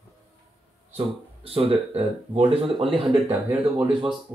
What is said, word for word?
So so the uh, voltage was only one hundred amps. Here the voltage was